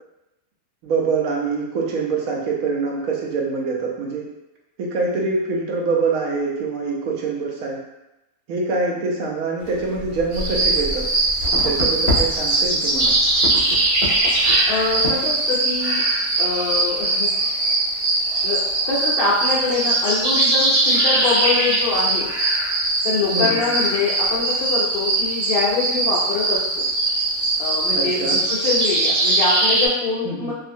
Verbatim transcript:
Bubble आणि eco chamber सारखे परिणाम कसे जन्म घेतात? म्हणजे हे काहीतरी फिल्टर बबल आहे किंवा इको चेंबर्स आहे. हे काय आहे ते सांगा आणि त्याच्यामध्ये जन्म कसे घेतात? त्याच्याबद्दल काही सांगता येईल तुम्हाला? अ, कसं असतं की अ, कसं असतं आपल्याकडे ना अल्गोरिदम फिल्टर बबल जो आहे, तर हं, लोकांना हं. म्हणजे आपण कसं करतो की ज्यावेळेस मी वापरत असतो अ, म्हणजे अच्छा. सोशल मीडिया म्हणजे आपल्या ज्या हं, हं. फोन्समध्ये